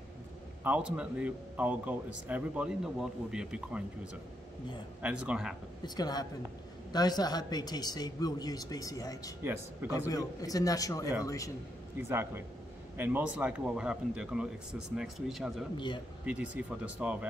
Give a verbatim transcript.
ultimately our goal is everybody in the world will be a Bitcoin user. Yeah. And it's going to happen. It's going to happen. Those that have B T C will use B C H. Yes, because they will. It, it's a natural yeah, evolution. Exactly. And most likely what will happen, they're going to exist next to each other. Yeah. B T C for the store of